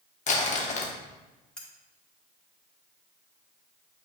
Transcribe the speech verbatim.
(no speech)